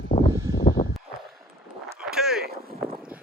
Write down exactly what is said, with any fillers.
Okay.